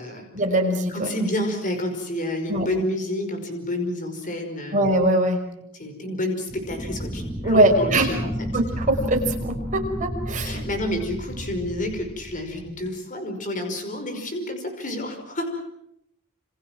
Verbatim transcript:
Il y a de la musique, Quand c'est ouais. bien fait, quand c'est, heu, il y a une bonne Ouais. musique, quand c'est une bonne mise en scène, heu, Ouais, ouais, ouais. tu es tu es une bonne spectatrice, quoi, tu te plonges Ouais, dans le film, en fait. oui, complètement. Mais attends, mais du coup, tu me disais que tu l'as vu deux fois, donc tu regardes souvent des films comme ça plusieurs fois?